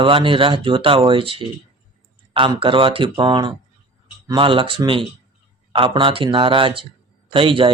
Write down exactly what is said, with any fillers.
થવાની રાહ જોતા હોય છે. આમ કરવાથી પણ માં લક્ષ્મી આપણાથી નારાજ થઈ જાય